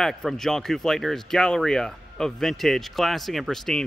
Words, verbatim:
From John Kufleitner's Galleria of Vintage, Classic and Pristine